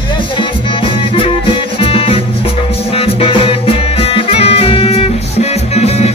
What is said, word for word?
(no speech)